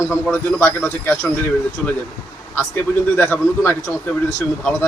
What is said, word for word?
Confirm করার জন্য, বাকিটা হচ্ছে ক্যাশ অন ডেলিভারিতে চলে যাবে। আজকে পর্যন্ত দেখাবো নতুন একটি চমৎকার ভিডিও। ভালো